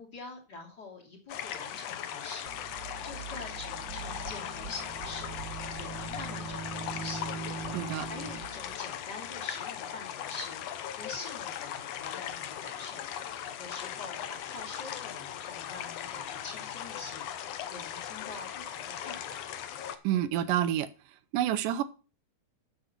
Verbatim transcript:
目标，然后一步步完成开始，就算只完成件不小的事，也能让你找到习惯。还有一种简单又实用的办法是，用信任的人来让你的感受。有时候靠说出来会让你感觉轻松一些，也能听到不同的看法。嗯，有道理。那有时候